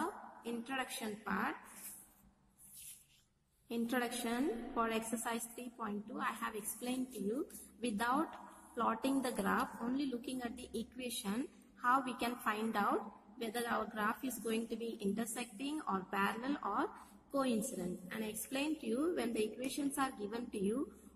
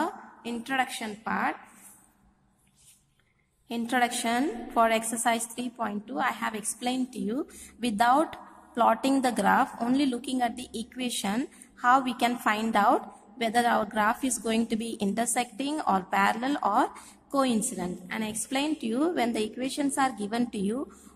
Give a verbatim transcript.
introduction part. Introduction for exercise three point two, I have explained to you without plotting the graph, only looking at the equation, how we can find out whether our graph is going to be intersecting or parallel or coincident. And I explained to you when the equations are given to you,